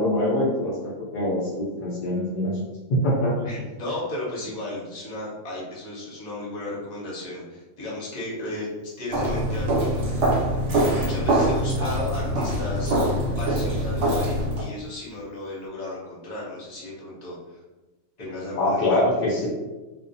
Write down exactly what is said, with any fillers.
No, me voy tras que tengo salud creciente en eso. No, pero pues igual, es una, hay, eso es, es una muy buena recomendación. Digamos que eh, tienes en mente algo, porque muchas veces he buscado artistas parecidos a ti y eso sí no lo he logrado encontrar. No sé si de pronto tengas Ah, alguna claro que sí. recomendación.